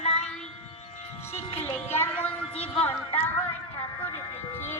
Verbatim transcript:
শিখলে কেমন জীবনটা হয় ঠাকুর দেখিয়ে